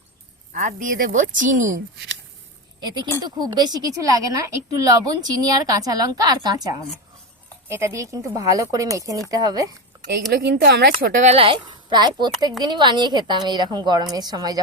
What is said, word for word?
আর দিয়ে দেব চিনি। এতে কিন্তু খুব বেশি কিছু লাগে না, একটু লবণ, চিনি আর কাঁচা লঙ্কা আর কাঁচা আম। এটা দিয়ে কিন্তু ভালো করে মেখে নিতে হবে। এইগুলো কিন্তু আমরা ছোটবেলায় প্রায় প্রত্যেক দিনই বানিয়ে খেতাম এইরকম গরমের সময়।